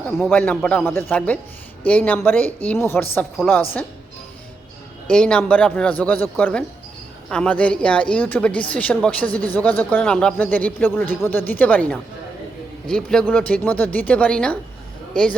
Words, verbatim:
Mobile নাম্বারটা আমাদের থাকবে। এই নাম্বারে ইমো হোয়াটসঅ্যাপ খোলা আছে, এই নাম্বারে আপনারা যোগাযোগ করবেন। আমাদের ইউটিউবের ডিসক্রিপশন বক্সে যদি যোগাযোগ করেন, আমরা আপনাদের রিপ্লাইগুলো ঠিকমতো দিতে পারি না রিপ্লাইগুলো ঠিকমতো দিতে পারি না এই